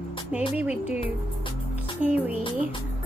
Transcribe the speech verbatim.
Maybe we do kiwi.